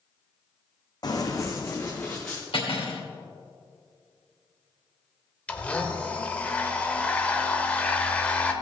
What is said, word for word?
(no speech)